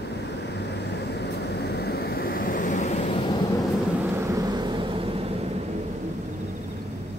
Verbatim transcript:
(no speech)